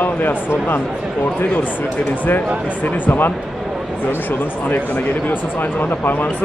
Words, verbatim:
veya soldan ortaya doğru sürüklediğinizde istediğiniz zaman görmüş olduğunuz ana ekrana gelebiliyorsunuz. Aynı zamanda parmağınızı